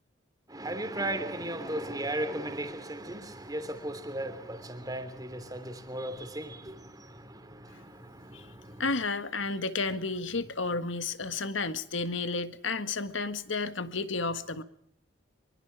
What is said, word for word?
Have you tried any of those A I recommendations engines? They're supposed to help, but sometimes they just suggest more of the same. I have, and they can be hit or miss. Uh, sometimes they nail it, and sometimes they are completely off the mark.